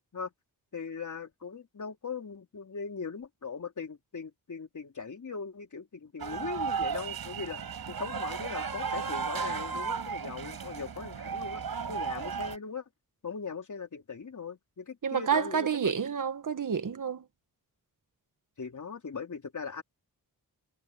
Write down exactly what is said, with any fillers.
Ờ, thì là cũng đâu có nhiều đến mức độ mà tiền tiền tiền tiền chảy vô như kiểu tiền tiền núi như vậy đâu, bởi vì là cuộc sống của họ thế là có cải thiện rõ ràng luôn á, cái giàu giàu có hẳn luôn á, mua nhà mua xe luôn á, mà mua nhà mua xe là tiền tỷ thôi, những cái Nhưng mà kia có đâu có đâu đi có. diễn không? Có đi diễn không? Thì đó, thì bởi vì thực ra là